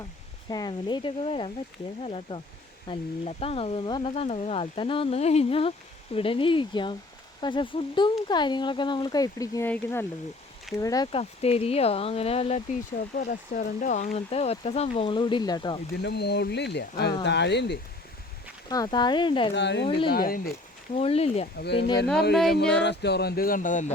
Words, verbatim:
Family ആയിട്ടൊക്കെ വരാൻ പറ്റിയ സ്ഥലം കേട്ടോ. നല്ല തണവ് എന്ന് പറഞ്ഞാൽ തണവ്. കാലത്ത് തന്നെ വന്നു കഴിഞ്ഞാൽ ഇവിടെ തന്നെ ഇരിക്കാം. പക്ഷെ ഫുഡും കാര്യങ്ങളൊക്കെ നമ്മൾ കൈപ്പിടിക്കുന്നതായിരിക്കും നല്ലത്. ഇവിടെ കഫ്റ്റേരിയോ അങ്ങനെ വല്ല ടീ ഷോപ്പോ റെസ്റ്റോറൻറ്റോ അങ്ങനത്തെ ഒറ്റ സംഭവങ്ങളും ഇവിടെ ഇല്ല കേട്ടോ. ഇതിന്റെ മുകളിലില്ല, ആ താഴെ ഉണ്ടായിരുന്നു, മുകളിലില്ല മുകളിലില്ല. പിന്നെ എന്ന് പറഞ്ഞു കഴിഞ്ഞാൽ റെസ്റ്റോറന്റ് കണ്ടതല്ല,